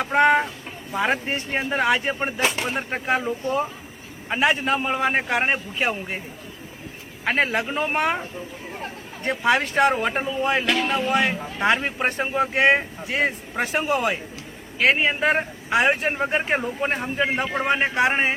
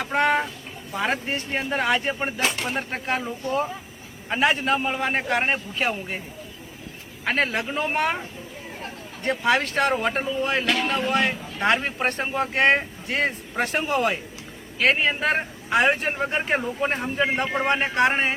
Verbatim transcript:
આપણા ભારત દેશની અંદર આજે પણ દસ પંદર ટકા લોકો અનાજ ન મળવાને કારણે ભૂખ્યા ઊંઘે છે અને લગ્નોમાં જે ફાઇવ સ્ટાર હોટલો હોય, લગ્ન હોય, ધાર્મિક પ્રસંગો કે જે પ્રસંગો હોય એની અંદર આયોજન વગર કે લોકોને સમજણ ન પડવાને કારણે